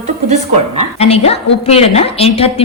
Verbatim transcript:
ಕುದಿಸ್ಕೊಳ್ಳೋಣ. ನಾನೀಗ ಉಪ್ಪಿಡನ್ನ ಎಂಟು ಹತ್ತು